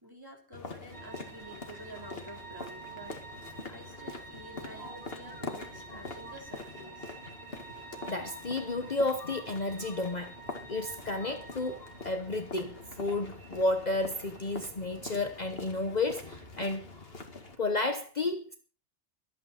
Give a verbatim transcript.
We have covered an unbelievable amount of ground, but I still feel like we are only scratching the surface. That's the beauty of the energy domain. It's connect to everything food, water, cities, nature, and innovates and polites the